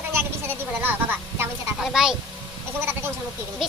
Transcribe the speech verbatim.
টাকা বিষয়টা দিব না বাবা, যা বলছে তা। ভাই এই সঙ্গে আপনার টেনশন মুক্তি দিন।